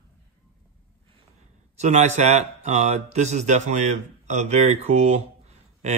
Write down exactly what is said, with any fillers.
It's a nice hat. Uh, this is definitely a, a very cool